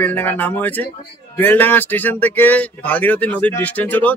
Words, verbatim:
বেলডাঙ্গার নাম হয়েছে। বেলডাঙ্গা স্টেশন থেকে ভাগীরথী নদীর ডিস্টেন্স হলো